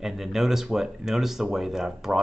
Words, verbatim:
And then notice what notice the way that I've brought